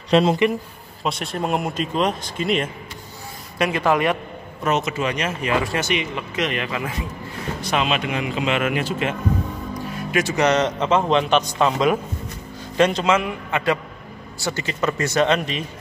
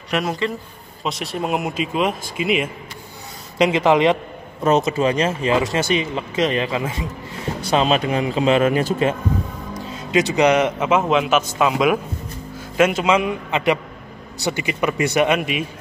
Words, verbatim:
Dan mungkin posisi mengemudi gue segini ya. Dan kita lihat row keduanya, ya harusnya sih lega ya, karena sama dengan kembarannya juga. Dia juga apa one touch tumble, dan cuman ada sedikit perbedaan di